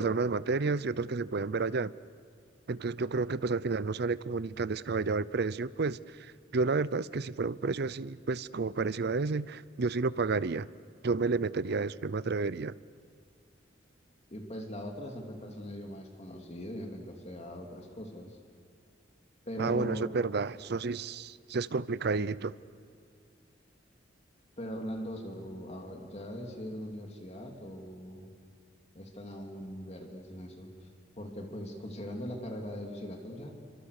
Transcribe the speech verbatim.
unas materias y otros que se pueden ver allá. Entonces yo creo que pues al final no sale como ni tan descabellado el precio, pues yo la verdad es que si fuera un precio así, pues como parecido a ese, yo sí lo pagaría, yo me le metería a eso, yo me atrevería. Y pues la otra es aprenderse un idioma desconocido y enfrentarse a otras cosas. Ah, bueno, eso es Pero, verdad, eso sí es, sí es complicadito. pero hablando sobre, ah, ¿ya decidieron universidad o están aún verdes en eso? Porque pues considerando la carrera de ellos y la tuya,